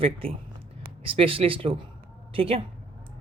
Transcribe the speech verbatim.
व्यक्ति, स्पेशलिस्ट लोग, ठीक है।